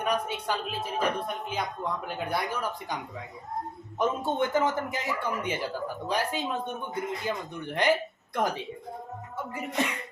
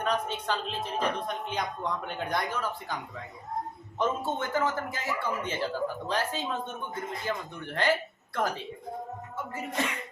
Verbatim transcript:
एक साल के लिए चली जाए, दो साल के लिए आपको वहाँ पर लेकर जाएंगे और आपसे काम करवाएंगे, और उनको वेतन वेतन क्या है कम दिया जाता था। तो वैसे ही मजदूर को गिरमिटिया मजदूर जो है कहते हैं। अब